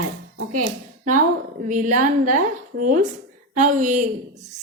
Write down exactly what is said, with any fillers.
Okay, now we learn the rules. Now we